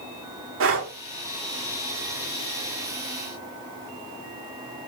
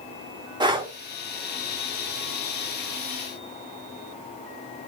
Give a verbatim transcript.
(no speech)